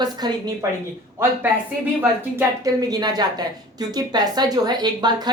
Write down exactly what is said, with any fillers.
वापस खरीदनी पड़ेगी। और पैसे भी वर्किंग कैपिटल में गिना जाता है, क्योंकि पैसा जो है एक बार